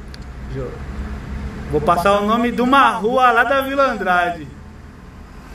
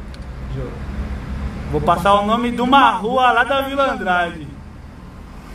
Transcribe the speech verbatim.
Vou passar o nome de uma rua lá da Vila Andrade.